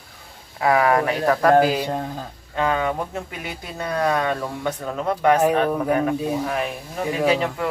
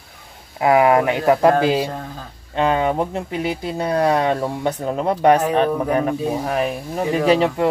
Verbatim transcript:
uh, na itatabi. Uh, huwag niyong pilitin na lumas na lumabas Ay, at maghanap buhay. No, bigyan niyo po